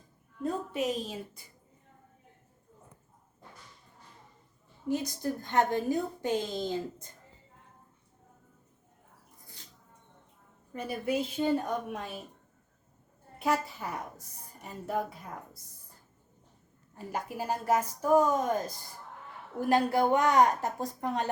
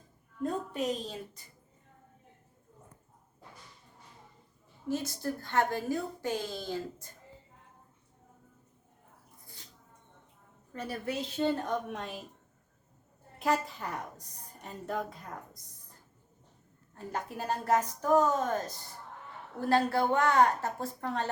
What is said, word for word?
No paint. Needs to have a new paint. Renovation of my cat house and dog house. Ang laki na ng gastos. Unang gawa, tapos pangalawa.